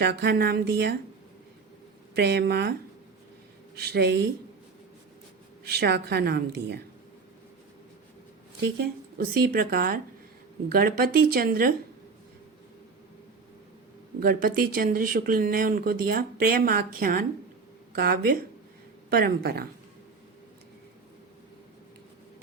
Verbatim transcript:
शाखा नाम दिया प्रेमा श्रेयी शाखा नाम दिया। ठीक है, उसी प्रकार गणपति चंद्र गणपति चंद्र शुक्ल ने उनको दिया प्रेम आख्यान काव्य परंपरा।